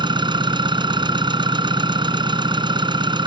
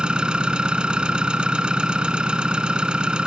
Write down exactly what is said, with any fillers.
(no speech)